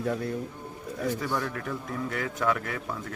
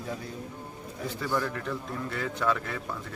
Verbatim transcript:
ਇਸ ਦੇ ਬਾਰੇ ਡਿਟੇਲ ਤਿੰਨ ਗਏ, ਚਾਰ ਗਏ, ਪੰਜ ਗਏ।